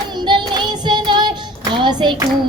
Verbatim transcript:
கூந்தல் நேசனாய் ஆசை கூ